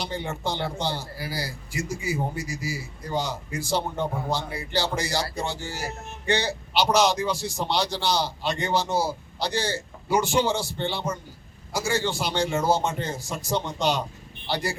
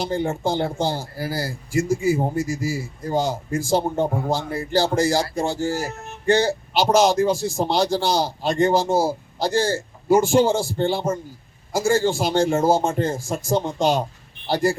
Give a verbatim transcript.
લડતા લડતા એને જિંદગી હોમી દીધી એવા બિરસા મુંડા ભગવાનને એટલે આપણે યાદ કરવા જોઈએ કે આપણા આદિવાસી સમાજના આગેવાનો આજે દોઢસો વર્ષ પહેલા પણ અંગ્રેજો સામે લડવા માટે સક્ષમ હતા. આજે